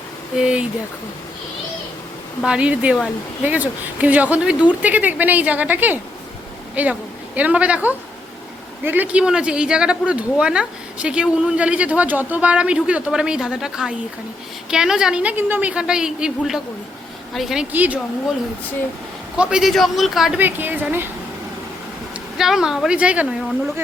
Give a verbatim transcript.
এই দেখো বাড়ির দেওয়াল দেখেছো, কিন্তু যখন তুমি দূর থেকে দেখবে না এই জায়গাটাকে, এই দেখো এরমভাবে দেখো, দেখলে কি মনে হচ্ছে এই জায়গাটা পুরো ধোয়া না, সে কেউ উনুন জ্বালিয়েছে ধোয়া। যতবার আমি ঢুকি ততবার আমি এই ধাঁধাটা খাই এখানে, কেন জানি না, কিন্তু আমি এখানটা এই এই ভুলটা করি। আর এখানে কি জঙ্গল হয়েছে, কবে যে জঙ্গল কাটবে কে জানে। এটা আমার মা বাড়ির জায়গা নয়, অন্য লোকের